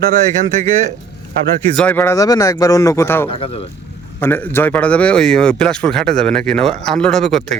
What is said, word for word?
আপনারা এখান থেকে আপনার কি জয়পাড়া যাবে না একবার অন্য কোথাও মানে জয়পাড়া যাবে ওই বিলাসপুর ঘাটে যাবে নাকি না আনলোড হবে কোথা থেকে?